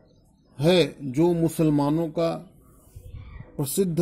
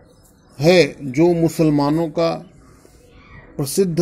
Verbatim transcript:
है जो मुसलमानों का प्रसिद्ध